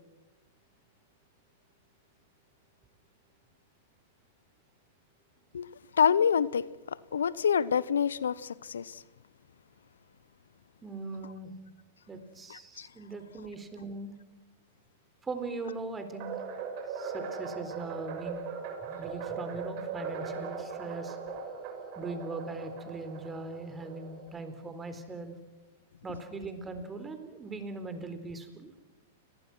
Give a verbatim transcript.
Tell me one thing. uh, What's your definition of success? Hmm, that's definition. For me, you know, I think success is uh, being free from, you know, financial stress, doing work I actually enjoy, having time for myself, not feeling control, and being, you know, mentally peaceful.